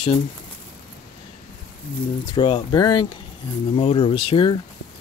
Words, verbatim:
And then throw out bearing, and the motor was here.